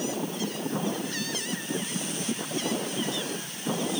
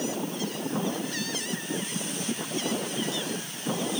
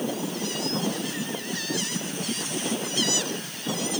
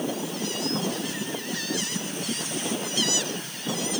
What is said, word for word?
(no speech)